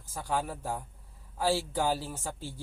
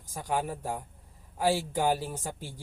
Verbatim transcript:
sa Canada ay galing sa P G